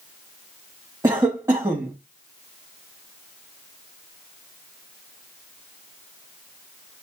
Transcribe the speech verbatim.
(no speech)